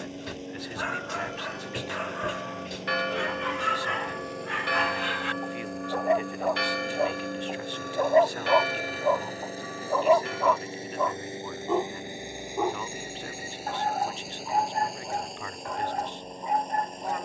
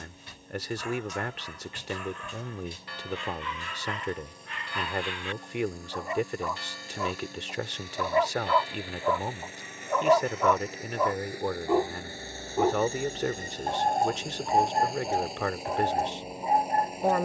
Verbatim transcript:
As his leave of absence extended only to the following Saturday, and having no feelings of diffidence to make it distressing to himself even at the moment, he set about it in a very orderly manner, with all the observances which he supposed a regular part of the business.